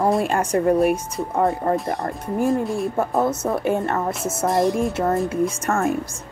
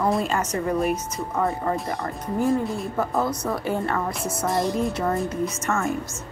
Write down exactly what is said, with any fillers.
only as it relates to art or the art community, but also in our society during these times.